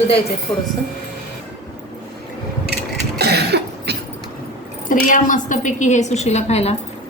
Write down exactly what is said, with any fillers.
द्यायचं थोडंसं. तर या मस्तपैकी हे सुशीला खायला